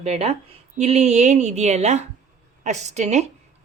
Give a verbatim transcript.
ಬೇಡ, ಇಲ್ಲಿ ಏನಿದೆಯಲ್ಲ ಅಷ್ಟೇ